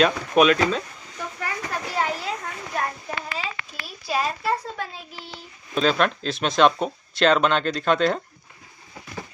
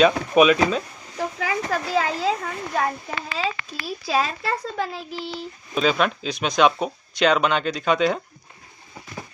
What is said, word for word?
Quality में। तो friends अभी आइए हम जानते हैं कि चेयर कैसे बनेगी। चलिए फ्रेंड, इसमें से आपको चेयर बना के दिखाते हैं।